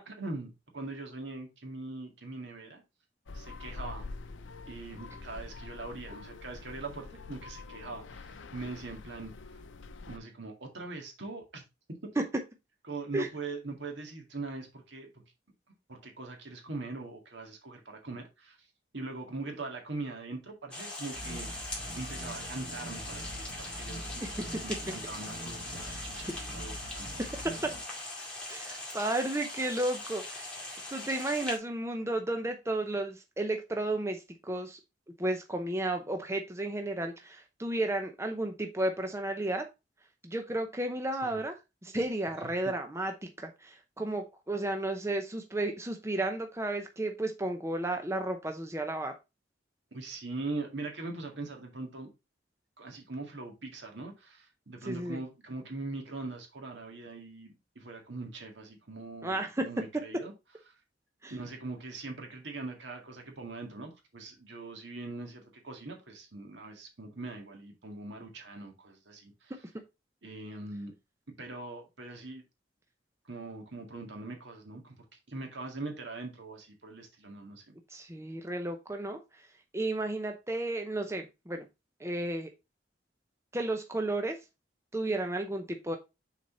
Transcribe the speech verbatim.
cuando yo soñé que mi, que mi nevera se quejaba y cada vez que yo la abría, o sea, cada vez que abría la puerta, como que se quejaba. Me decía en plan, no sé, como, otra vez tú, como, no, puedes, no puedes decirte una vez por qué, por qué, por qué cosa quieres comer o, o qué vas a escoger para comer. Y luego como que toda la comida adentro, parece como que empezaba a cantar, me parece que cantaban las Parce, qué loco. ¿Tú te imaginas un mundo donde todos los electrodomésticos, pues comida, objetos en general, tuvieran algún tipo de personalidad? Yo creo que mi lavadora sí. sería re dramática. Como, o sea, no sé, suspe- suspirando cada vez que pues pongo la, la ropa sucia a lavar. Uy, sí, mira que me puse a pensar de pronto, así como Flow Pixar, ¿no? De Sí, pronto sí, sí. como, como que mi microondas cobrara vida y, y fuera como un chef, así como, Ah, como muy creído. No sé, como que siempre criticando cada cosa que pongo adentro, ¿no? Porque pues yo, si bien es cierto que cocino, pues mm, a veces como que me da igual y pongo maruchan o cosas así. Em, pero, pero sí, como, como preguntándome cosas, ¿no? Como, ¿qué, qué me acabas de meter adentro o así por el estilo? No, no sé. sí, re loco, ¿no? Imagínate, no sé, bueno, eh, que los colores tuvieran algún tipo